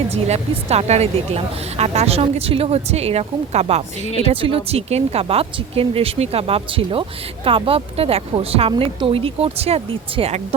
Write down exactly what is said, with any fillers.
জিলাপি স্টার্টারে দেখলাম, আর তার সঙ্গে ছিল হচ্ছে এরকম কাবাব। এটা ছিল চিকেন কাবাব, চিকেন রেশমি কাবাব ছিল। কাবাবটা দেখো সামনে তৈরি করছে আর দিচ্ছে, একদম